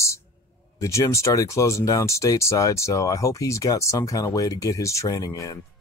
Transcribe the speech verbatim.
The gym started closing down stateside, so I hope he's got some kind of way to get his training in.